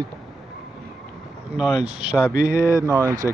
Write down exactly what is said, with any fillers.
شبیه نارنج